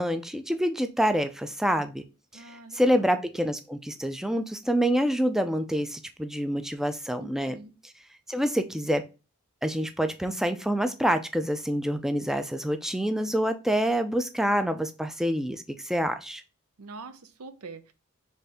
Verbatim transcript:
e dividir tarefas, sabe? Ah, legal. Celebrar pequenas conquistas juntos também ajuda a manter esse tipo de motivação, né? Sim. Se você quiser, a gente pode pensar em formas práticas, assim, de organizar essas rotinas ou até buscar novas parcerias. O que que você acha? Nossa, super.